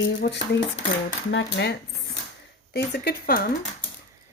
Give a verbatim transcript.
What are these called? Magnets. These are good fun.